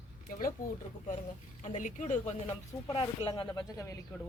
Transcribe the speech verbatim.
எவ்வளோ பூ விட்டுருக்கு பாருங்கள். அந்த லிக்விடு கொஞ்சம் நம்ம சூப்பராக இருக்குல்லங்க, அந்த பஞ்சகவ்ய லிக்விடு